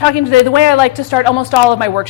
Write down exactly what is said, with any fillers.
talking today, the way I like to start almost all of my workshops